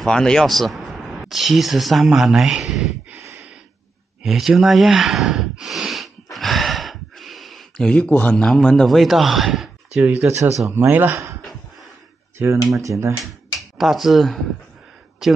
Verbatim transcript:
烦的要死。七十三码内，也就那样，有一股很难闻的味道。就一个厕所没了，就那么简单，大致。